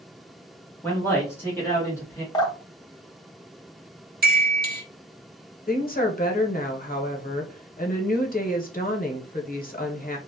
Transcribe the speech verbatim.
When light, take it out into pink. Things are better now, however, and a new day is dawning for these unhappy